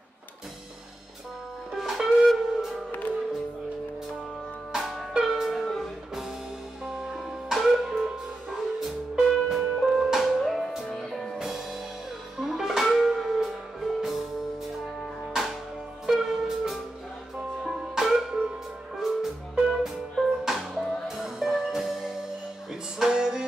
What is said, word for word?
It's